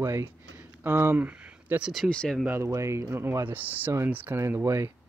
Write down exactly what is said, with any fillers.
way. Um, that's a two seven, by the way. I don't know why the sun's kind of in the way.